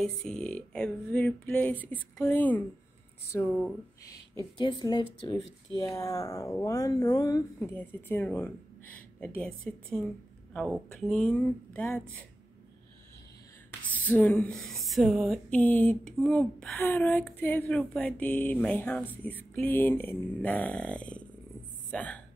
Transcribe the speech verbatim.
See, every place is clean, so it just left with their one room, their sitting room that they are sitting. I will clean that soon. So Eid Mubarak to everybody. My house is clean and nice.